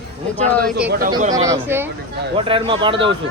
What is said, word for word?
જો એક એક કટિંગ કરે છે.